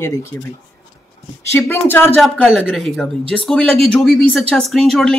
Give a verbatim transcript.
ये देखिए भाई, शिपिंग चार्ज आपका अलग रहेगा भाई, जिसको भी लगे जो भी पीस अच्छा स्क्रीनशॉट ले